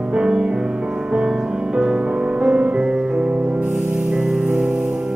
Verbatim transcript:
(no speech)